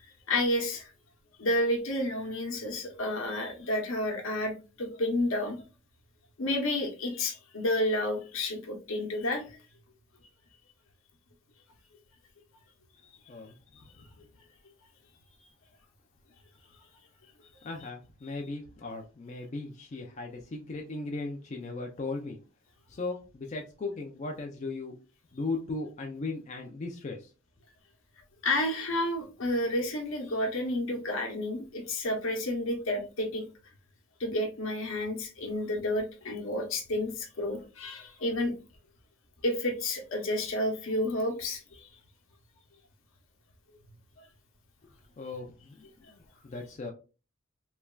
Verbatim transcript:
I guess the little nuances uh, that are hard to pin down. Maybe it's the love she put into that. Oh, uh-huh, maybe, or maybe she had a secret ingredient she never told me. So, besides cooking, what else do you do to unwind and de-stress? I have uh, recently gotten into gardening. It's surprisingly therapeutic to get my hands in the dirt and watch things grow, even if it's just a few herbs. Oh, that's uh,